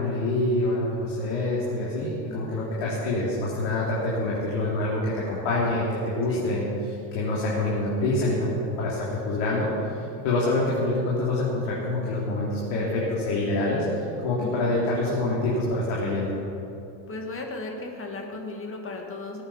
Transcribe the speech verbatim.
aquí, ahora vamos a hacer esto y así, y como que no te castigues, más que nada trata de convertirlo en algo que te acompañe, que te guste, que no sea con ninguna prisa ni tampoco para estarte juzgando. Pues vas a ver que al final de cuentas vas a encontrar como que los momentos perfectos e ideales, como que para dedicarles un momentito para estar leyendo. Pues voy a tener que jalar con mi libro para todos